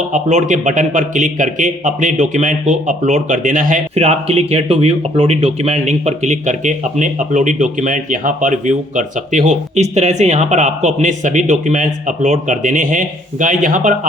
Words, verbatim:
Upload के button पर click करके अपने डॉक्यूमेंट को अपलोड कर देना है। फिर आप click here to view uploaded document link पर क्लिक करके अपने अपलोडेड डॉक्यूमेंट यहाँ पर व्यू कर सकते हो। इस तरह से यहाँ पर आपको अपने सभी डॉक्यूमेंट्स अपलोड कर देने हैं। गाइस यहाँ पर